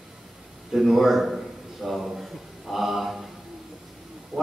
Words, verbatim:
didn't work. So, uh,